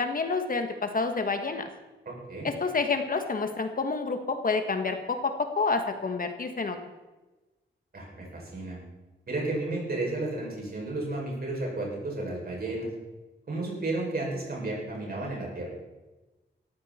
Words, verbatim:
También los de antepasados de ballenas. Ok. Estos ejemplos te muestran cómo un grupo puede cambiar poco a poco hasta convertirse en otro. Ah, me fascina. Mira que a mí me interesa la transición de los mamíferos acuáticos a las ballenas. ¿Cómo supieron que antes cambia- caminaban en la tierra?